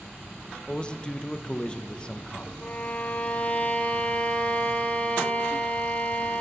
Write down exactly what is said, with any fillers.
Or was it due to a collision with some car?